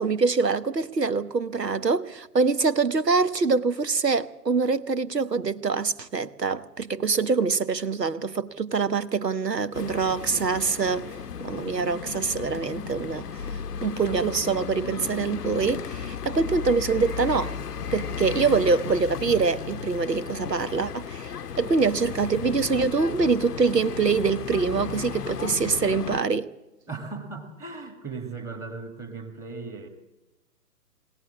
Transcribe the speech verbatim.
Mi piaceva la copertina, l'ho comprato, ho iniziato a giocarci, dopo forse un'oretta di gioco ho detto aspetta, perché questo gioco mi sta piacendo tanto, ho fatto tutta la parte con, con Roxas, mamma mia Roxas, veramente un, un pugno allo stomaco ripensare a lui. A quel punto mi sono detta no, perché io voglio, voglio capire il primo di che cosa parla. E quindi ho cercato i video su YouTube di tutto il gameplay del primo, così che potessi essere in pari. Quindi ti sei guardato tutto il gameplay e